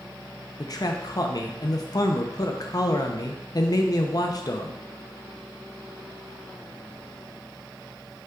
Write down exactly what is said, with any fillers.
The trap caught me, and the farmer put a collar on me and made me a watchdog.